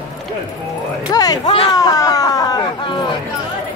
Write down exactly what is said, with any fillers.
Good boy. Good job. Good boy.